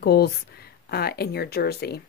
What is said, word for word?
goals uh, in your jersey.